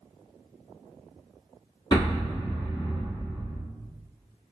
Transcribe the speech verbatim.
(no speech)